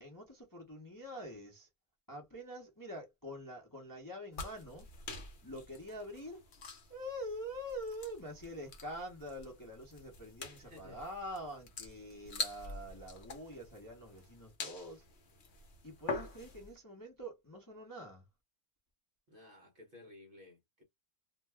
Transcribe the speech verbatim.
en otras oportunidades, apenas, mira, con la, con la llave en mano, lo quería abrir, me hacía el escándalo, que las luces se prendían y se apagaban, que la, la bulla, salían los vecinos todos. Y podrás creer que en ese momento no sonó nada. Nah, qué terrible. Qué...